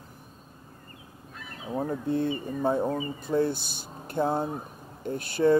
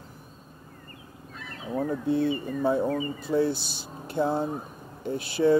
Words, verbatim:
I want to be in my own place. Can share